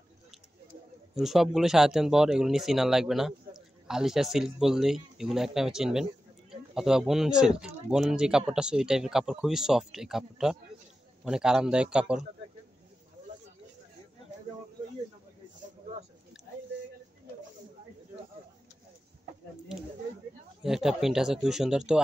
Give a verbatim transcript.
এগুলো সবগুলো সায়াতেন বর, এগুলো নিয়ে চিনার লাগবে না। আলিশা সিল্ক বললেই এগুলো এক নামে চিনবেন, অথবা বনন সিল্ক। বনন যে কাপড়টা আছে ওই টাইপের কাপড়, খুবই সফট এই কাপড়টা, অনেক আরামদায়ক কাপড়। একটা প্রিন্ট আছে খুবই সুন্দর। তো